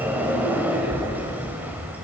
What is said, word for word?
(no speech)